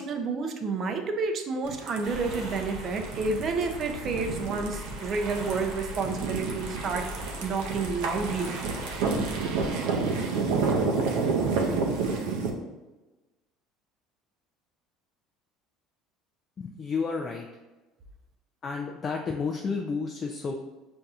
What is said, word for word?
Emotional boost might be its most underrated benefit, even if it fades once real world responsibilities start knocking loudly. You are right. And that emotional boost is so